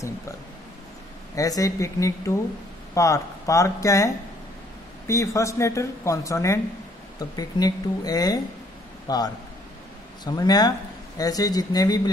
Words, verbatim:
Simple. ऐसे ही picnic to park, park क्या है, पी फर्स्ट लेटर कॉन्सोनेंट, तो पिकनिक टू ए पार्क। समझ में आया। ऐसे जितने भी